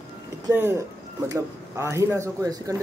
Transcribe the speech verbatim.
इतने मतलब आ ही ना सको ऐसे कंडीशन